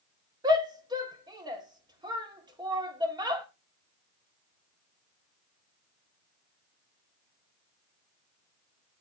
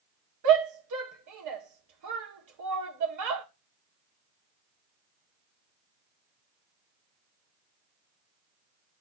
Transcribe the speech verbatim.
Mister Penis, turn toward the mouth.